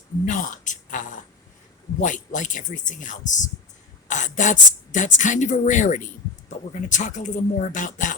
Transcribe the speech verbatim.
not uh, white like everything else. Uh, that's, that's kind of a rarity, but we're going to talk a little more about that